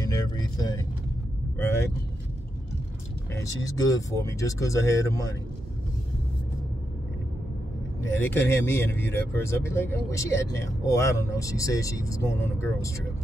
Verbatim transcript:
and everything, right? And she's good for me just because I had the money. Yeah, they couldn't have me interview that person. I'd be like, oh, where she at now? Oh, I don't know. She said she was going on a girls' trip.